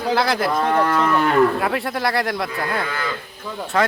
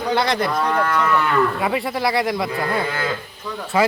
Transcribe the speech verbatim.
লাগা দেন, গাভীর সাথে লাগাই দেন বাচ্চা। হ্যাঁ, ছয়